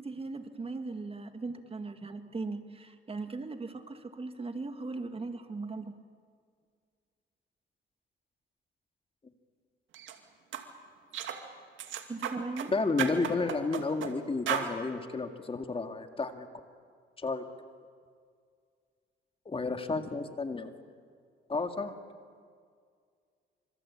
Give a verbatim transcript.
دي هي اللي بتميز الايفنت بلانر عن التاني، يعني كده اللي بيفكر في كل سيناريو هو اللي بيبقى ناجح في المجال ده. انت كمان. فعلا ده بيبان عموما اول ما بيجي جاهز على اي مشكله وبتصرفه بسرعه هيرتاح منكم شارك وهيرشحك لناس تانية. اه صح.